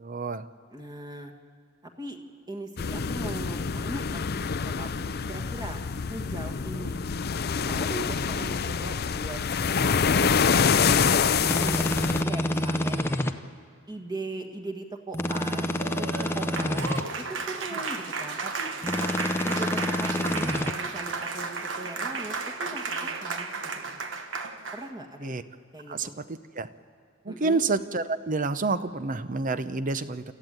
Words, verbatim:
Betul. Nah, tapi ini sih aku mau tanya lagi nih ke kamu, kira-kira sejauh ini ada nggak kamu pernah buat kayak misalnya nih, ide ide di toko A, ide di toko A itu keren gitu kan, tapi ide toko A ini kalau misalnya aku lanjut ke yang lain itu masuk akal gitu kan. Pernah nggak ada Oke, kayak hal gitu? seperti itu ya. Mungkin Mhm. secara tidak langsung aku pernah menyaring ide seperti itu.